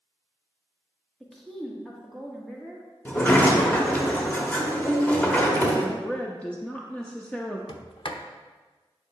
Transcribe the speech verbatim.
The king of the Golden River? Red does not necessarily...